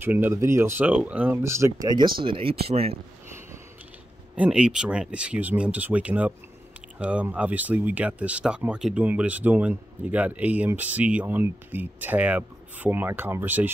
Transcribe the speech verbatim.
to another video. So um, this is a, I guess it's an apes rant, an apes rant. Excuse me. I'm just waking up. Um, obviously, we got the stock market doing what it's doing. You got A M C on the tab for my conversation.